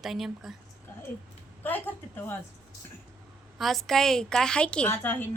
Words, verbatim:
काय नेमका काय काय करते तो आज आज काय काय हाय की आज आहे